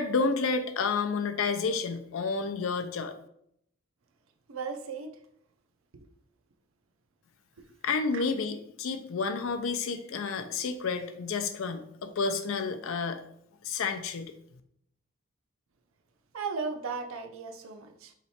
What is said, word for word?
Don't let uh, monetization own your joy. Well said. And maybe keep one hobby sec- uh, secret, just one, a personal uh, sanctuary. I love that idea so much.